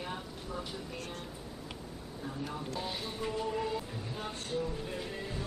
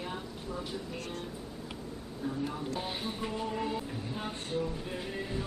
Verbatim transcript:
Love the band. Not so